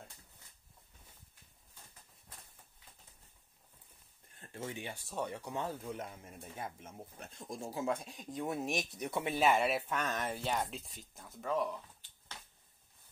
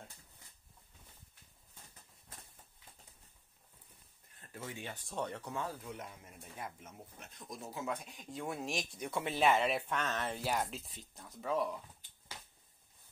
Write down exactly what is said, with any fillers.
Det var ju det jag sa. Jag kommer aldrig att lära mig den där jävla moppen. Och de kommer bara säga, jo Nick, du kommer lära dig fan jävligt fittans bra.